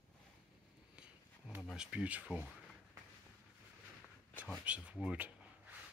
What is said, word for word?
One of the most beautiful types of wood